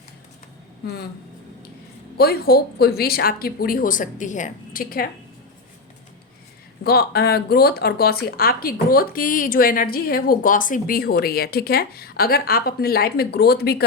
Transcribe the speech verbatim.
हम्म कोई होप, कोई विश आपकी पूरी हो सकती है, ठीक है। ग्रोथ और गॉसिप, आपकी ग्रोथ की जो एनर्जी है वो गॉसिप भी हो रही है, ठीक है। अगर आप अपने लाइफ में ग्रोथ भी कर